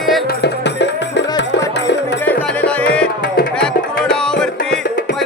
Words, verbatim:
पाटील सूरज पाटील विजय झालेला आहे.